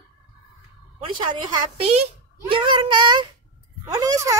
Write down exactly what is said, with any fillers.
Monisha, are you happy? Yeah. Give her a